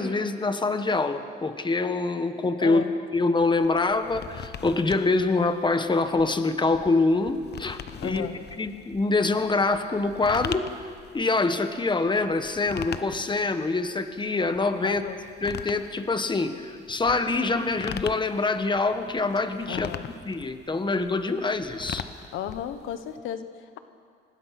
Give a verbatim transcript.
às vezes na sala de aula, porque é um, um conteúdo que eu não lembrava. Outro dia mesmo um rapaz foi lá falar sobre cálculo um e, e desenhou um gráfico no quadro e ó, isso aqui ó, lembra, é seno, no cosseno, e isso aqui é noventa, oitenta, tipo assim, só ali já me ajudou a lembrar de algo que há mais de vinte anos eu via, então me ajudou demais isso. Aham, uhum, com certeza.